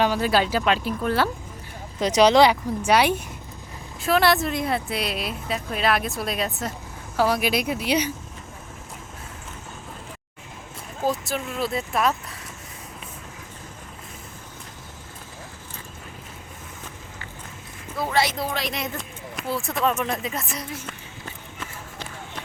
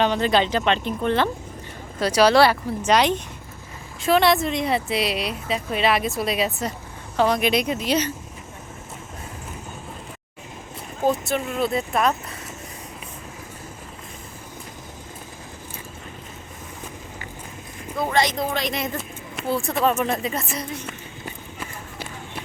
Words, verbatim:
আমাদের গাড়িটা পার্কিং করলাম, তো চলো এখন যাই সোনাঝুরিহাটে। দেখো এরা আগে চলে গেছে আমাকে রেখে দিয়ে। প্রচণ্ড রোদের তাপ, দৌড়াই দৌড়াই না, এদের পৌঁছতে পারবো না এদের কাছে আমি।